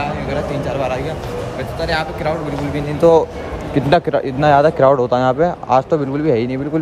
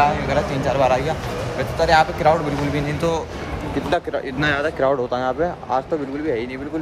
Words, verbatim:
वगैरह तीन चार बार आ गया। वैसे तो यहाँ पे क्राउड बिल्कुल भी नहीं, तो कितना इतना ज़्यादा क्राउड होता है यहाँ पे, आज तो बिल्कुल भी है ही नहीं बिल्कुल।